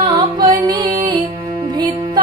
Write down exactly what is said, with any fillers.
अपनी भित्ता